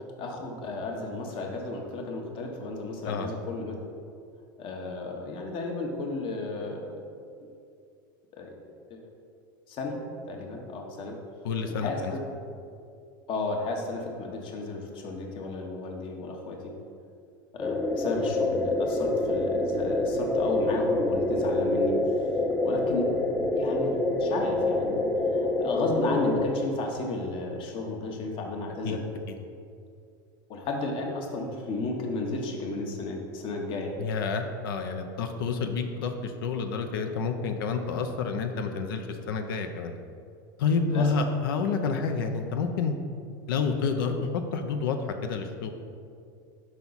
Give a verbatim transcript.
أخرج آآ أنزل مصر إجازة، ما أنا قُلت لك أنا مغترب، فبانزل مصر إجازة آه. كل آآ يعني تقريبًا كل آآ سَنة تقريبًا، آه سَنة. كل سَنة الحقيقة بتنزل. السنة آه، الحقيقة السنة اللي فاتت ما قدرتش أنزل، ما شُفتش والدتي ولا والدي ولا أخواتي آآ بسبب الشغل، قصّرت في ال س قصّرت أوي معاهم ووالدتي زعلانة منّي، ولكن يعني مش عارف يعني غصبٍ عني ما كانش ينفع أسيب ال الشغل، ما كانش ينفع إن أنا أكيد، أعتذر. أكيد. ولحد الآن أصلًا ممكن ما انزلش كمان السنة دي، السنة الجاية. ياه! آه، يعني الضغط وصل بيك ضغط الشغل لدرجة إن أنت ممكن كمان تأثّر إن أنت ما تنزلش السنة الجاية كمان. طيب ه للأسف. هاقول لك على حاجة، يعني أنت ممكن لو تقدر تحط حدود واضحة كده للشغل.